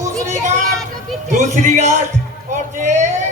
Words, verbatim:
दूसरी गांठ दूसरी गांठ और जे